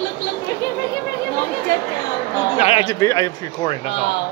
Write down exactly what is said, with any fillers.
Look, look, right here, right here, right here. No, right here. I, I did. I am recording. That's all.